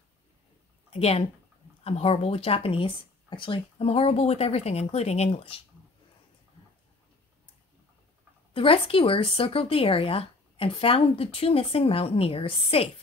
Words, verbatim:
Again, I'm horrible with Japanese. Actually, I'm horrible with everything, including English. The rescuers circled the area and found the two missing mountaineers safe